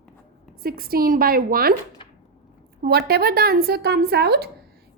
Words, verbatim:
sixteen by one. Whatever the answer comes out,